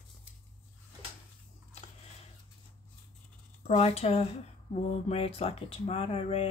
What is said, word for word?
brighter warm reds like a tomato red.